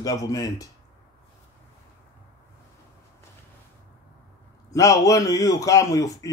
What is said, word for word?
government. Now when you come, you